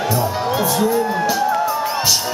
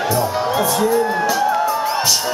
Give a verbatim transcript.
Ja. Auf jeden Fall.